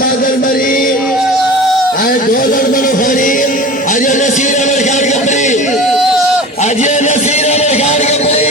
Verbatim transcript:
आज